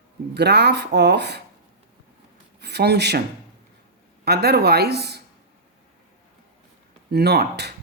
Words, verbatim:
graph of function, otherwise not.